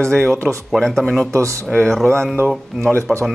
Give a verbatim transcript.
Después de otros cuarenta minutos eh, rodando, no les pasó nada.